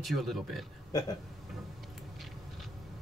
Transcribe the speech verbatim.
you a little bit.